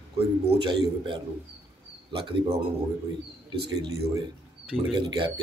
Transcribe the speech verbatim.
कोई भी बोझ आई हो पैर में, लक की प्रॉब्लम हो, कोई डिस्क हिली हो, गैप